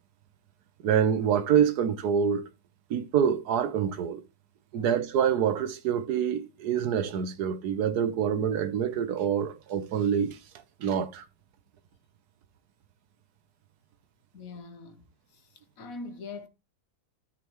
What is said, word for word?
When water is controlled, people are controlled. That's why water security is national security, whether government admit it or openly not. Yeah. And yet